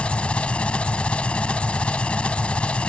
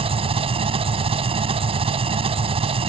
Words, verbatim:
(no speech)